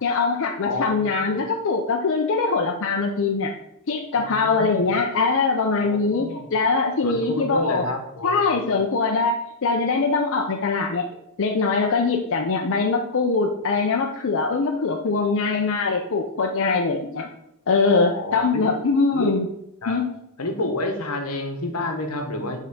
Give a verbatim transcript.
ยังเอาผักมาทำน้ำแล้วก็ปลูกก็ขึ้นก็ได้โหระพามากินน่ะพริกกะเพราอะไรอย่างเงี้ยเออประมาณนี้แล้วทีนี้ที่บอกใช่สวนครัวด้วยเราจะได้ไม่ต้องออกไปตลาดเนี่ยเล็กน้อยแล้วก็หยิบจากเนี่ยใบมะกรูดอะไรนะมะเขือเอ้ยมะเขือพวงง่ายมากเลยปลูกโคตรง่ายเลยเนี่ยเออต้องแบบอืมอันนี้ปลูกไว้ทานเองที่บ้านไหมครับหรือว่า